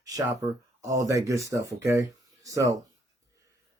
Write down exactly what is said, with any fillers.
shopper, all that good stuff, okay? So